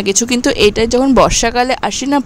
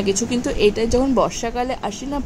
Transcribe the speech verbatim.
কিছু, কিন্তু এইটা যখন বর্ষাকালে আসি না